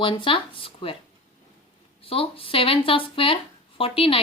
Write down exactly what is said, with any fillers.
वनचा square. So सेवनचा square forty nine